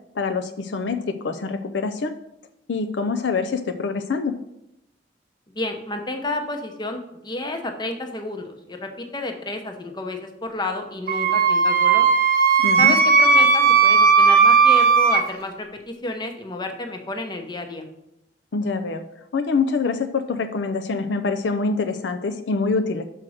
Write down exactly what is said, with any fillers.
para los isométricos en recuperación y cómo saber si estoy progresando. Bien, mantén cada posición diez a treinta segundos y repite de tres a cinco veces por lado y nunca sientas dolor. Sabes Ujú. que progresas si puedes sostener más tiempo, hacer más repeticiones y moverte mejor en el día a día. Ya veo. Oye, muchas gracias por tus recomendaciones. Me han parecido muy interesantes y muy útiles.